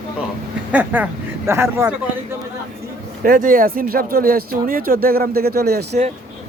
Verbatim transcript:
তারপর এই যে ইয়াসিন সাহেব চলে এসছে, উনিও চোদ্দ গ্রাম থেকে চলে এসছে।